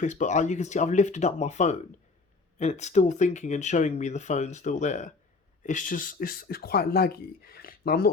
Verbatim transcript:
but you can see I've lifted up my phone and it's still thinking and showing me the phone still there. It's just, it's, it's quite laggy. Now, I'm not